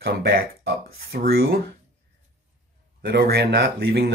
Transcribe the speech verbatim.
come back up through that overhand knot, leaving